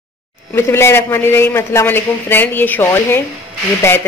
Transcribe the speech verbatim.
बिस्मिल्लाहिर्रहमानिर्रहीम। अस्सलाम वालेकुम फ्रेंड, ये शॉल है, ये बैत